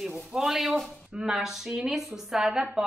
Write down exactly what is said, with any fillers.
živu foliju. Mašini su sada